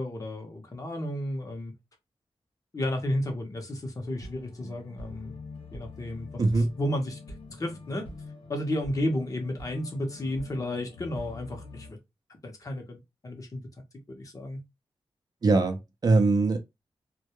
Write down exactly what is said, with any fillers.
oder, oh, keine Ahnung, ähm, ja, nach den Hintergründen. Das ist es natürlich schwierig zu sagen, ähm, je nachdem, was Mhm. ist, wo man sich trifft, ne? Also die Umgebung eben mit einzubeziehen vielleicht, genau, einfach, ich habe da jetzt keine, ge- keine bestimmte Taktik, würde ich sagen. Ja, ähm